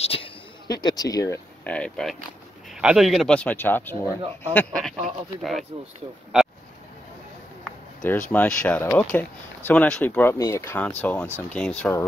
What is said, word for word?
Good to hear it. All right, bye. I thought you were gonna bust my chops more. No, I'll, I'll, I'll take the Godzillas too. Uh, there's my shadow. Okay, someone actually brought me a console and some games for a